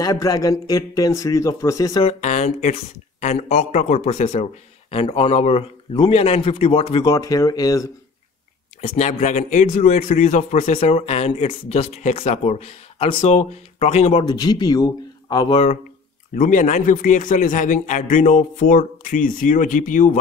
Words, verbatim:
Snapdragon eight ten series of processor, and it's an octa-core processor. And on our Lumia nine fifty, what we got here is a Snapdragon eight oh eight series of processor, and it's just hexa-core. Also, talking about the G P U, our Lumia nine fifty X L is having Adreno four thirty G P U,